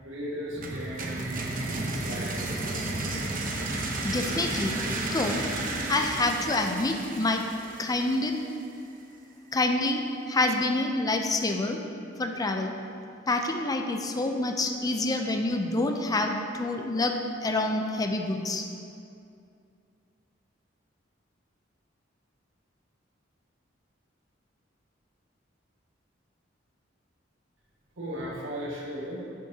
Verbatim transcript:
Definitely. So, I have to admit my kind kindly has been a lifesaver for travel. Packing light is so much easier when you don't have to lug around heavy goods. Oh, uh, for sure.